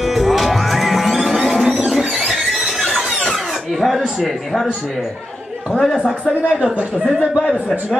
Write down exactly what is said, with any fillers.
いはるし、いはるし、この間サクサクナイトの時と全然バイブスが違